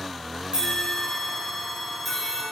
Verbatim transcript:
(no speech)